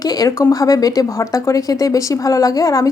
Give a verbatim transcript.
এরকমভাবে বেটে ভর্তা করে খেতে বেশি ভালো লাগে। আর আমি